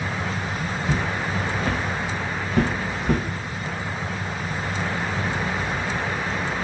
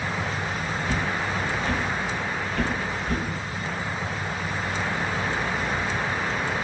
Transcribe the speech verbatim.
(no speech)